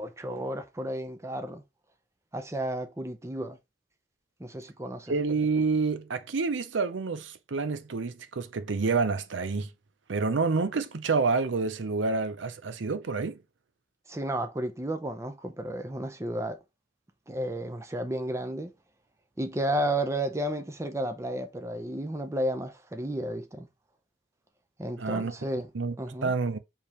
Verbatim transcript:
ocho horas por ahí en carro hacia Curitiba. No sé si conoces. El... Aquí he visto algunos planes turísticos que te llevan hasta ahí, pero no, nunca he escuchado algo de ese lugar. ¿Has, has ido por ahí? Sí, no, a Curitiba conozco, pero es una ciudad, eh, una ciudad bien grande y queda relativamente cerca de la playa, pero ahí es una playa más fría, ¿viste? Ah, no, Entonces, no es ujú, tan,